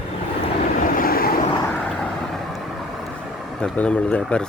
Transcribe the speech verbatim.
അപ്പോൾ നമ്മളിത് പരസ്യം